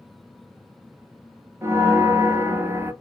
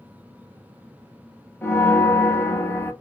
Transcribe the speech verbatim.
(no speech)